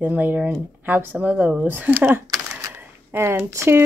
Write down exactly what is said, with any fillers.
then later and have some of those. And two